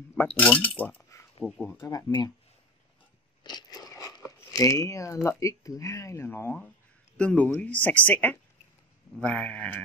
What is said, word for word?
bát uống của của của các bạn mèo. Cái lợi ích thứ hai là nó tương đối sạch sẽ và